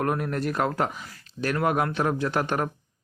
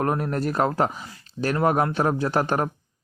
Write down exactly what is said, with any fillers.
colony નજીક આવતા દેનવા ગામ તરફ જતા તરફ